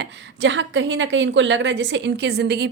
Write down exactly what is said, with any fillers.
जहाँ कहीं ना कहीं इनको लग रहा है जैसे इनकी ज़िंदगी